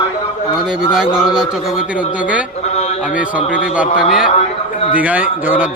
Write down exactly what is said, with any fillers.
আমাদের বিধায়ক নরেন্দ্র চক্রবর্তীর উদ্যোগে আমি সম্প্রীতি বার্তা নিয়ে দীঘায় জগন্নাথ